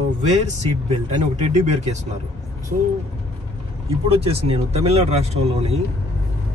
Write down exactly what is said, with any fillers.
Wear seat belt అని ఒక teddy బేర్కి వేస్తున్నారు. సో ఇప్పుడు వచ్చేసి నేను తమిళనాడు రాష్ట్రంలోని